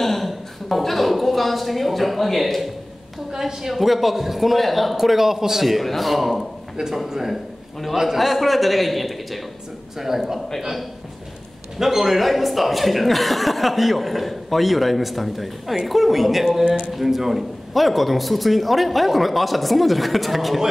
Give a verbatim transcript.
ちょっと交換してみようじゃん。オッケー。交換しよう。僕やっぱこのこれが欲しい。これな。うん。でちょっとね。俺はあこれは誰がいいんやったっけちゃうよ。それないか。はい。なんか俺ライムスターみたいじゃない。いいよ。あいいよライムスターみたいで。あこれもいいね。全然あり。あやかでも普通にあれあやかのアーシャってそんなんじゃなかったっけ。